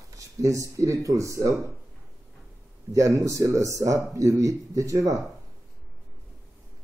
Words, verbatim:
prin Spiritul Său, de a nu se lăsa biruit de ceva.